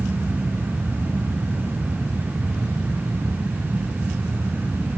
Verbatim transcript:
(no speech)